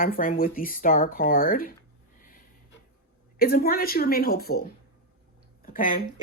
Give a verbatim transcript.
time frame with the Star card. It's important that you remain hopeful, okay?